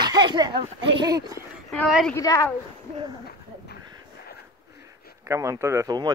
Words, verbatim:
Nenori griauti. Ką man tave filmuoti?